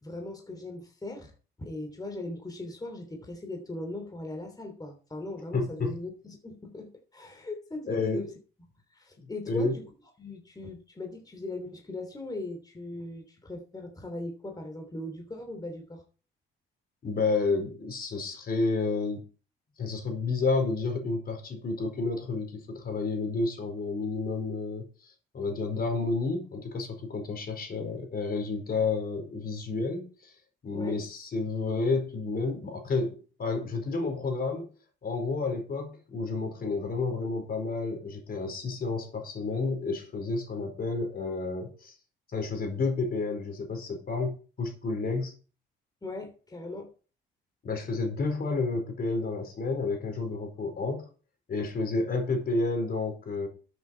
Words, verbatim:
vraiment ce que j'aime faire et tu vois, j'allais me coucher le soir, j'étais pressée d'être au lendemain pour aller à la salle, quoi. Enfin non, vraiment, ça devenait une obsession. Ça devenait une Et, obsession. Et toi, du et coup, tu, tu- tu m'as dit que tu faisais la musculation et tu, tu préfères travailler quoi, par exemple, le haut du corps ou le bas du corps? bah, ce serait, euh, enfin, ce serait bizarre de dire une partie plutôt qu'une autre, vu qu'il faut travailler les deux si on veut un minimum, euh, on va dire, d'harmonie, en tout cas, surtout quand on cherche euh, un résultat euh, visuel. Mais Ouais. c'est vrai tout de même. Bon, après, par- je vais te dire mon programme. En gros, à l'époque où je m'entraînais vraiment, vraiment pas mal, j'étais à six séances par semaine et je faisais ce qu'on appelle, euh, enfin, je faisais deux P P L. Je sais pas si ça te parle. Push-pull legs. Ouais, carrément. Ben, je faisais deux fois le P P L dans la semaine avec un jour de repos entre. Et je faisais un P P L donc, euh,